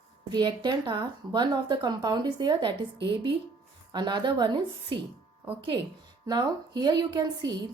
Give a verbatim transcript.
reactant are, one of the compound is there, that is A B, another one is C. Okay, now here you can see